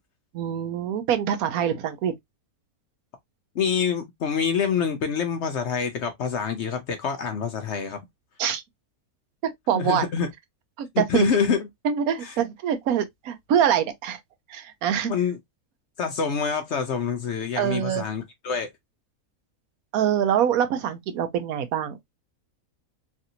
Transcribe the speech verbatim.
อืมเป็นภาษาไทยหรือภาษาอังกฤษมีผมมีเล่มหนึ่งเป็นเล่มภาษาไทยแต่กับภาษาอังกฤษครับแต่ก็อ่านภาษาไทยครับ for what จะซื้อจะจะเพื่ออะไรเนี่ยอ่ะมันสะสมไว้ครับสะสมหนังสืออเออยากมีภาษาอังกฤษด้วยเออแล้วแล้วภาษาอังกฤษเราเป็นไงบ้าง